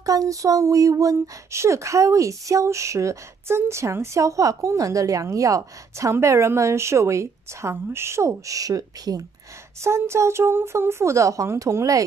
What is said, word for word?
甘酸微温，是开胃消食、增强消化功能的良药，常被人们视为长寿食品。山楂中丰富的黄酮类